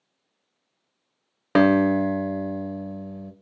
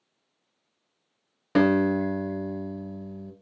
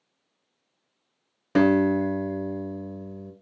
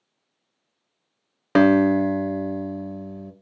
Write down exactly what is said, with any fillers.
(no speech)